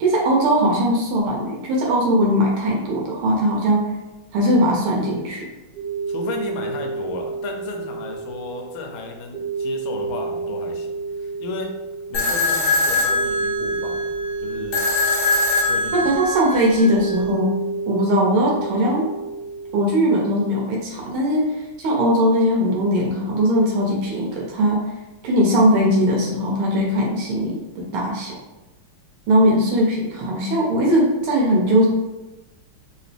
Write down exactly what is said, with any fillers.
因为在欧洲好像算诶，就在欧洲，如果你买太多的话，它好像还是会把它算进去。除非你买太多了，但正常来说，这还能接受的话，都还行。因为每个东西的上面已经固放了，就是那可是他上飞机的时候，我不知道，我不知道，好像我去日本都是没有被查，但是像欧洲那些很多联卡都真的超级便宜的，它就你上飞机的时候，它就会看你行李的大小，然后免税品好像我一直在很纠